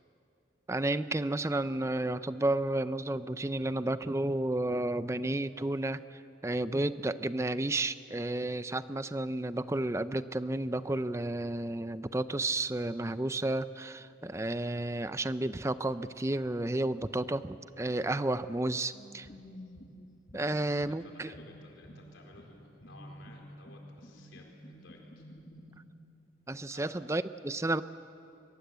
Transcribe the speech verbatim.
انا يمكن مثلا يعتبر مصدر البروتين اللي انا باكله آه، بانيه، تونه، آه، بيض، جبنه قريش. آه، ساعات مثلا باكل قبل التمرين باكل آه، بطاطس آه، مهروسه، آه، عشان بيبقى فيها كارب كتير هي والبطاطا. آه، قهوه، موز. آه، فاهمك، انا ممكن. حلو جدا اللي انت بتعمله نوعا ما ان دوت اساسيات الدايت. اساسيات الدايت، بس انا